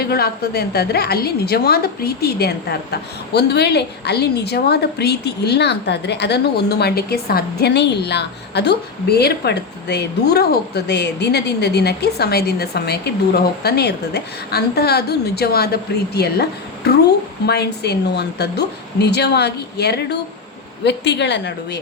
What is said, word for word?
ಆಗ್ತದೆ ಅಂತಾದರೆ ಅಲ್ಲಿ ನಿಜವಾದ ಪ್ರೀತಿ ಇದೆ ಅಂತ ಅರ್ಥ. ಒಂದು ವೇಳೆ ಅಲ್ಲಿ ನಿಜವಾದ ಪ್ರೀತಿ ಇಲ್ಲ ಅಂತಾದರೆ ಅದನ್ನು ಒಂದು ಮಾಡಲಿಕ್ಕೆ ಸಾಧ್ಯನೇ ಇಲ್ಲ. ಅದು ಬೇರ್ಪಡ್ತದೆ, ದೂರ ಹೋಗ್ತದೆ, ದಿನದಿಂದ ದಿನಕ್ಕೆ, ಸಮಯದಿಂದ ಸಮಯಕ್ಕೆ ದೂರ ಹೋಗ್ತಾನೆ ಇರ್ತದೆ. ಅಂತಹ ಅದು ನಿಜವಾದ ಪ್ರೀತಿಯಲ್ಲ. ಟ್ರೂ ಮೈಂಡ್ಸ್ ಎನ್ನುವಂಥದ್ದು ನಿಜವಾಗಿ ಎರಡು ವ್ಯಕ್ತಿಗಳ ನಡುವೆ